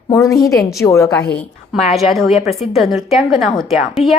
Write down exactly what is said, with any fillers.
म्हणूनही त्यांची ओळख आहे. माया जाधव या प्रसिद्ध नृत्यांगना होत्या. प्रिया